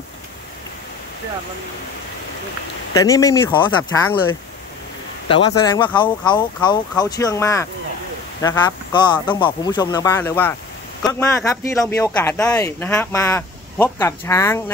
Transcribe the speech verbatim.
แต่นี่ไม่มีขอสับช้างเลยแต่ว่าแสดงว่าเขาเขาเขาเขาเชื่องมากนะครับก็ต้องบอกคุณผู้ชมทางบ้านเลยว่าก็มากครับที่เรามีโอกาสได้นะฮะมาพบกับช้าง